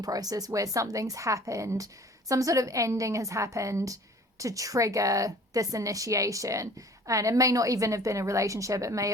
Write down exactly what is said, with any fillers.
process where something's happened, some sort of ending has happened to trigger this initiation. And it may not even have been a relationship. It may